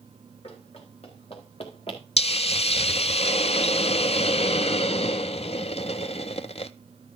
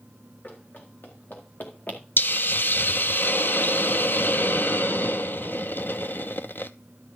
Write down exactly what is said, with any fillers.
(no speech)